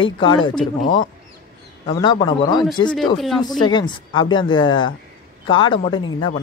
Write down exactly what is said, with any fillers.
கை கார்டை வச்சுருக்கோம். நம்ம என்ன பண்ண போகிறோம், ஜஸ்ட் ஒரு ஃபியூ செகண்ட்ஸ் அப்படியே அந்த கார்டை மட்டும் நீங்கள் என்ன பண்ண